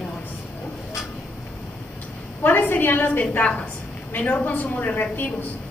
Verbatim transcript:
¿Cuáles serían las ventajas? Menor consumo de reactivos.